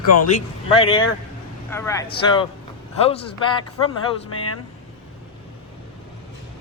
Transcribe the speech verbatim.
Gonna leak right there. All right, so hose is back from the hose man.